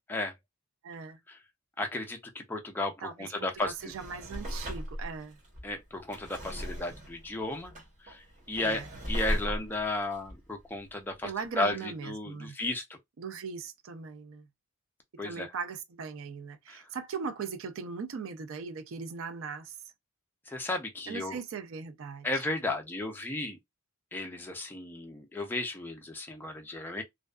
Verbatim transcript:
É. É. Acredito que Portugal, por Talvez conta da Portugal faci seja mais antigo, é. É, por conta da facilidade do idioma, e a É. e a Irlanda por conta da Pela grana facilidade do mesmo, do né. visto. Do visto também, né. E Pois também é. paga-se bem aí, né. Sabe que uma coisa que eu tenho muito medo daí, daqueles nanás. Você sabe Eu que não sei eu se é é verdade. verdade, eu vi eles, assim, eu vejo eles, assim, agora diariamente